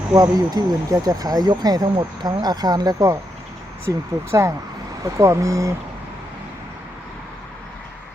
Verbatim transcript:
ว่าไปอยู่ที่อื่นแกจะขายยกให้ทั้งหมดทั้งอาคารแล้วก็สิ่งปลูกสร้างแล้วก็มี